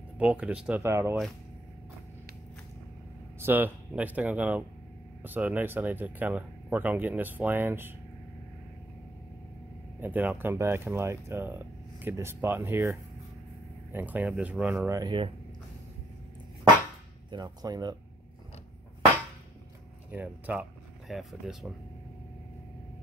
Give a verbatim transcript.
the bulk of this stuff out of the way. So next thing I'm gonna, so next I need to kind of work on getting this flange, and then I'll come back and like uh, get this spot in here and clean up this runner right here. Then I'll clean up, you know, the top half of this one.